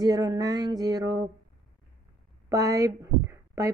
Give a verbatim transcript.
zero nine zero five five